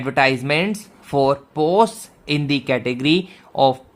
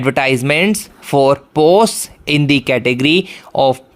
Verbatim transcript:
advertisements for posts in the category of